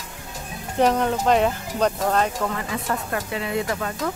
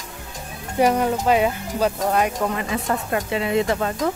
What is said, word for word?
Jangan lupa ya buat like, comment, and subscribe channel YouTube aku.